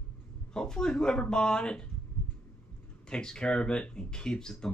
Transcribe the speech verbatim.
Hopefully whoever bought it takes care of it and keeps it the